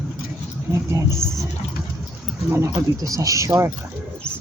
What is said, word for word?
Hey guys, naman ako dito sa short.